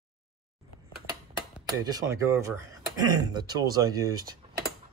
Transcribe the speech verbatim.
Okay, just want to go over the tools I used